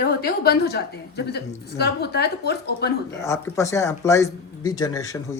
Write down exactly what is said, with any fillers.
होते हैं वो बंद हो जाते हैं, जब स्क्रब होता है तो पोर्स ओपन होते हैं। आपके पास यहाँ एम्प्लॉइज भी जनरेशन हुई